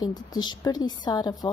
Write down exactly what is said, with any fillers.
de desperdiçar a vossa